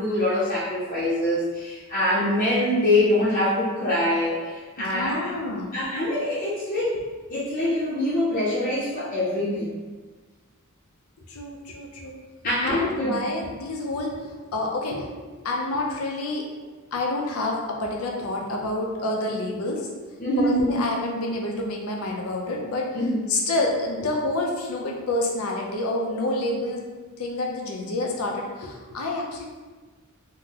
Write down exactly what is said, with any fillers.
do a lot of sacrifices, and men, they don't have to cry. And I, I mean, it- it's like it's like you know we were pressurized for everything. True, true, true. And And mm, why these whole uh, okay, I'm not really, I don't have a particular thought about uh, the labels. Personally, I haven't been able to make my mind about it, but mhm. still, the whole fluid personality or no labels thing that the Gen Z has started, I actually